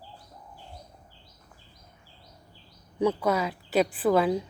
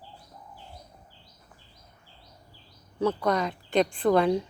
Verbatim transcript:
มากวาดเก็บสวน